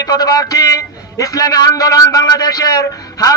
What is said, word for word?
পদপ্রার্থী ইসলামী আন্দোলন বাংলাদেশের